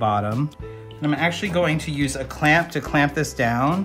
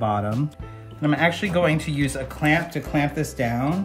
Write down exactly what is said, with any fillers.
bottom. And I'm actually going to use a clamp to clamp this down